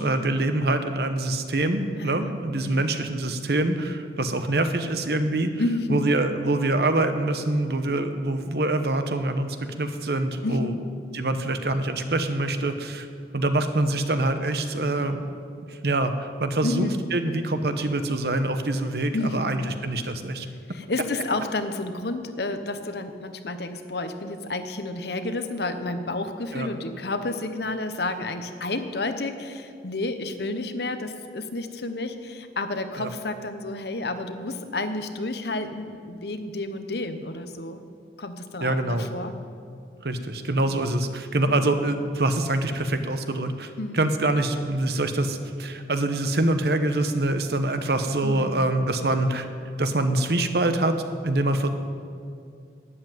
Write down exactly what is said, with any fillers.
Äh, wir leben halt in einem System, ne, in diesem menschlichen System, was auch nervig ist irgendwie, wo Mhm. wir, wo wir arbeiten müssen, wo wir, wo, wo Erwartungen an uns geknüpft sind, Mhm. wo die man vielleicht gar nicht entsprechen möchte. Und da macht man sich dann halt echt, äh, ja, man versucht Mhm. irgendwie kompatibel zu sein auf diesem Weg, aber Mhm. eigentlich bin ich das nicht. Ist es auch dann so 'n Grund, äh, dass du dann manchmal denkst: „Boah, ich bin jetzt eigentlich hin und hergerissen, weil mein Bauchgefühl Ja. und die Körpersignale sagen eigentlich eindeutig: ‚Ne, ich will nicht mehr, das ist nichts für mich.‘ Aber der Kopf Ja. sagt dann so: ‚Hey, aber du musst eigentlich durchhalten wegen dem und dem‘“ oder so. Kommt das dann Ja, auch mal vor? genau. Richtig, genau so ist es. Genau, also, äh, du hast es eigentlich perfekt ausgedrückt. Mhm. Kannst gar nicht, wie soll ich das, also, dieses Hin und Hergerissene ist dann einfach so, ähm, dass man dass man 'n Zwiespalt hat, in dem man ver